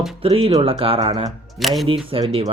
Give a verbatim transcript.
top ത്രീയിലുള്ള കാറാണ് nineteen seventy one